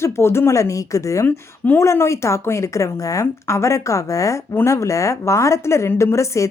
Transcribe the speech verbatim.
பொதுமலை நீக்குது. மூல நோய் தாக்கம் இருக்கிறவங்க அவரைக்காவை உணவில் வாரத்தில் ரெண்டு முறை சேர்த்து